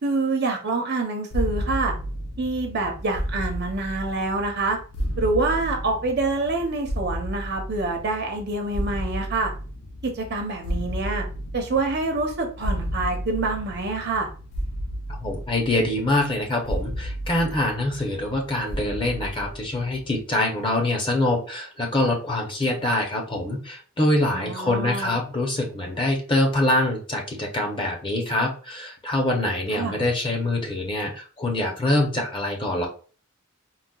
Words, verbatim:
คืออยากลองอ่านหนังสือค่ะที่แบบอยากอ่านมานานแล้วนะคะหรือว่าออกไปเดินเล่นในสวนนะคะเผื่อได้ไอเดียใหม่ๆอะค่ะกิจกรรมแบบนี้เนี่ยจะช่วยให้รู้สึกผ่อนคลายขึ้นบ้างไหมอะค่ะครับผมไอเดียดีมากเลยนะครับผมการอ่านหนังสือหรือว่าการเดินเล่นนะครับจะช่วยให้จิตใจของเราเนี่ยสงบแล้วก็ลดความเครียดได้ครับผมโดยหลายอ๋คนนะครับอรู้สึกเหมือนได้เติมพลังจากกิจกรรมแบบนี้ครับถ้าวันไหนเนี่ยไม่ได้ค่ะ ใช้มือถือเนี่ยคุณอยากเริ่มจากอะไรก่อนหรอ